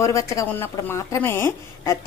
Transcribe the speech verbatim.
గోరువెచ్చగా ఉన్నప్పుడు మాత్రమే